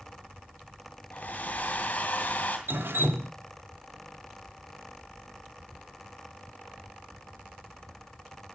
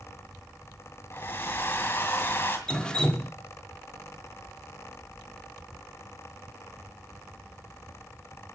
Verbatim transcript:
(no speech)